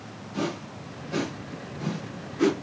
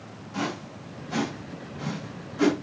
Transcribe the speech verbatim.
(no speech)